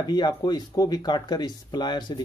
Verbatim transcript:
अभी आपको इसको भी काट कर इस प्लायर से